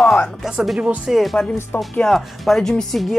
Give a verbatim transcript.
Não quero saber de você, para de me stalkear, para de me seguir